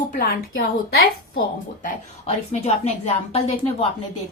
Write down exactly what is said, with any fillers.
Plant क्या होता है, फॉर्म होता है। और इसमें जो आपने एग्जाम्पल देखने वो आपने देख